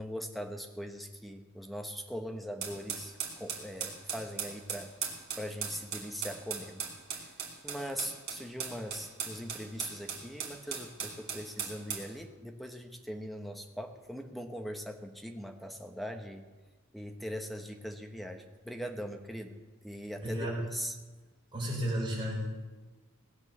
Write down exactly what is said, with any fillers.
não gostar das coisas que os nossos colonizadores é, fazem aí para para a gente se deliciar comendo. Mas surgiu umas, uns imprevistos aqui. Matheus, eu estou precisando ir ali. Depois a gente termina o nosso papo. Foi muito bom conversar contigo, matar a saudade e, e ter essas dicas de viagem. Obrigadão, meu querido. E até Obrigado. depois. Com certeza, Alexandre.